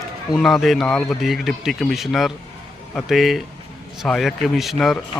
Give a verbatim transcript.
ਉਹਨਾਂ ਦੇ ਨਾਲ ਵਧੀਕ ਡਿਪਟੀ ਕਮਿਸ਼ਨਰ ਅਤੇ ਸਹਾਇਕ ਕਮਿਸ਼ਨਰ